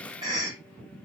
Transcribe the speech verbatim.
(no speech)